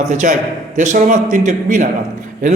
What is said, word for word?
জানাতে চাই। দেশের আমার তিনটে খুবই নাগাদ।